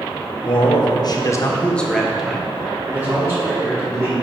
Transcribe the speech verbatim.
Moreover, she does not lose her appetite, and is almost regular complete.